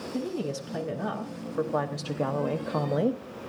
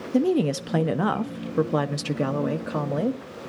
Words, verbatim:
"The meaning is plain enough," replied Mister Galloway, calmly.